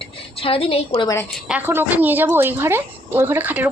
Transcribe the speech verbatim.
সারাদিন এই করে বেড়ায়। এখন ওকে নিয়ে যাবো ওই ঘরে, ওই ঘরে খাটের